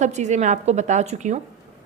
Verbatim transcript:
सब चीज़ें मैं आपको बता चुकी हूँ।